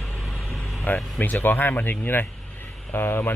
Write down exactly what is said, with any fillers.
Đấy, mình sẽ có hai màn hình như này. À, màn